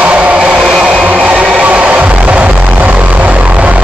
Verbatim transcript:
(no speech)